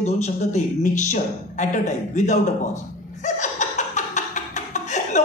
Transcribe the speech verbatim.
दोन शब्द ते mixture at a time without a pause.